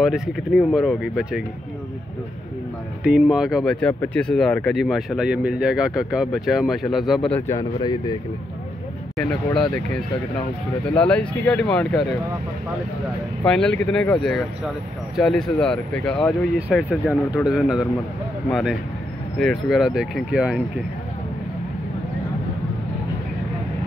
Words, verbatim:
और इसकी कितनी उम्र होगी बच्चे की? तीन माह का बच्चा, पच्चीस हज़ार का जी माशाल्लाह ये मिल जाएगा। कक्का बच्चा है माशाल्लाह, ज़बरदस्त जानवर है ये, देख लें। नकोड़ा देखें इसका कितना खूबसूरत है। लाला इसकी क्या डिमांड कर रहे हो? फाइनल कितने का हो जाएगा? चालीस हज़ार रुपये का। आज वो इस साइड से जानवर थोड़े से नज़र मारें, रेट्स वगैरह देखें क्या इनके।